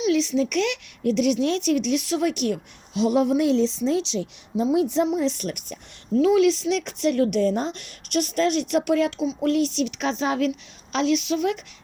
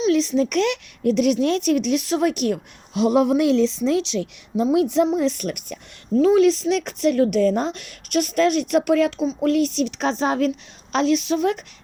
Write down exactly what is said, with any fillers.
Лісники відрізняються від лісовиків. Головний лісничий на мить замислився. Ну, лісник – це людина, що стежить за порядком у лісі, відказав він, а лісовик